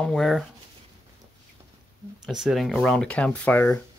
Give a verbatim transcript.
where is sitting around a campfire